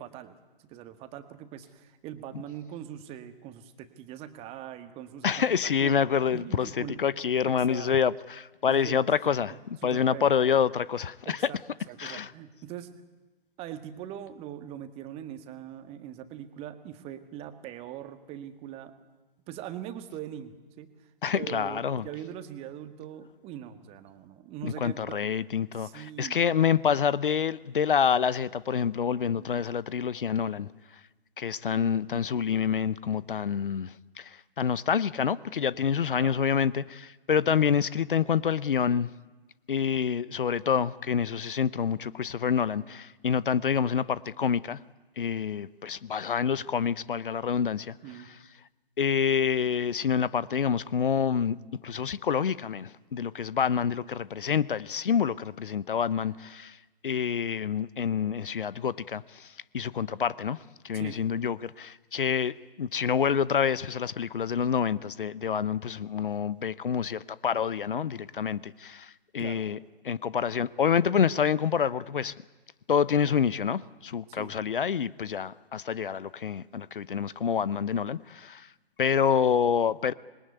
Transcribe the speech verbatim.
fatal, sí que salió fatal porque pues el Batman con sus, eh, con sus tetillas acá y con sus Sí, me acuerdo del prostético aquí, hermano, y se veía, Exacto. parecía otra cosa, parecía Súper una feo. parodia de otra cosa. Exacto, exacto, exacto. Entonces, a el tipo lo, lo, lo metieron en esa, en esa película y fue la peor película. Pues a mí me gustó de niño, ¿sí? Pero Claro, ya viéndolo así de adulto, uy, no, o sea, no, no, no en sé qué. cuanto a rating, todo. Es Sí, que me en pasar de, de la A a la Z, por ejemplo, volviendo otra vez a la trilogía Nolan, que es tan, tan sublime, men, como tan, tan nostálgica, ¿no? Porque ya tiene sus años, obviamente, pero también escrita en cuanto al guión, eh, sobre todo, que en eso se centró mucho Christopher Nolan, y no tanto, digamos, en la parte cómica, eh, pues basada en los cómics, valga la redundancia, mm, eh, sino en la parte, digamos, como mm, incluso psicológica, men, de lo que es Batman, de lo que representa, el símbolo que representa Batman eh, en, en Ciudad Gótica y su contraparte, ¿no? Que viene sí, siendo Joker, que si uno vuelve otra vez pues, a las películas de los noventas de, de Batman, pues uno ve como cierta parodia, ¿no? Directamente claro, eh, en comparación. Obviamente pues no está bien comparar porque pues todo tiene su inicio, ¿no? Su sí, causalidad y pues ya hasta llegar a lo que, a lo que hoy tenemos como Batman de Nolan. Pero, pero